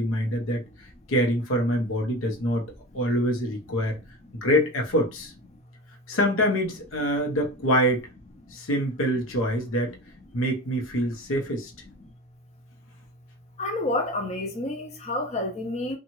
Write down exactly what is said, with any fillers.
Reminder that caring for my body does not always require great efforts. Sometimes it's uh, the quiet, simple choice that make me feel safest. And what amazed me is how healthy meals